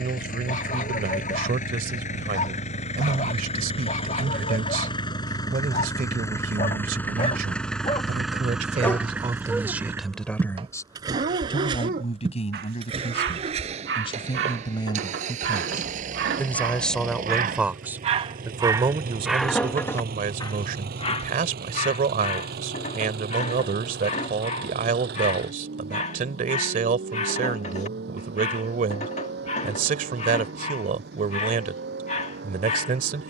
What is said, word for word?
wheels ring through the night a short distance behind him. Emma wished to speak to enter doubts whether this figure were human or supernatural, but her courage failed as often as she attempted utterance. The light moved again under the casement, and she faintly demanded who passed. Then his eyes sought out one fox, and for a moment he was almost overcome by his emotion. He passed by several islands, and among others that called the Isle of Bells, about ten days' sail from Serendib with a regular wind, and six from that of Kila, where we landed. In the next instant,